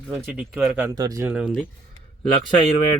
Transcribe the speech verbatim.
నుంచి డిక్కి వరకు అంత ఒరిజినల్ ఉంది. లక్ష ఇరవై